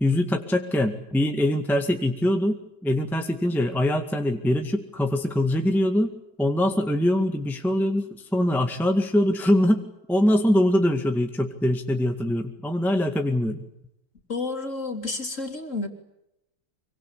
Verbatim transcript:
yüzüğü takacakken bir elin tersi itiyordu. Elin tersi itince ayağı sendelip yere düşüp kafası kılıca giriyordu. Ondan sonra ölüyor muydu? Bir şey oluyordu. Sonra aşağı düşüyordu çukurundan. Ondan sonra domuza dönüşüyordu ilk çöplüklerin içinde diye hatırlıyorum. Ama ne alaka bilmiyorum. Doğru. Bir şey söyleyeyim mi?